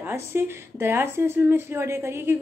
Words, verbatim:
दराज से दराज से असल में इसलिए ऑर्डर करिए कि